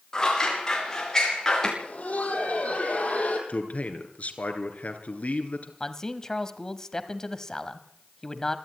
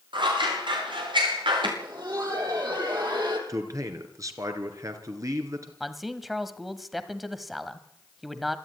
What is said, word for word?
To obtain it, the spider would have to leave the... T- On seeing Charles Gould step into the sala, he would not